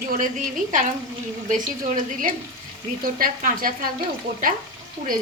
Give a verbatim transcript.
জোরে দিইনি, কারণ বেশি জোরে দিলে ভিতরটা কাঁচা থাকবে, উপরটা পুড়ে